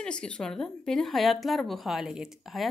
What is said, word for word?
Sonradan beni hayatlar bu hale getirdi. Hayat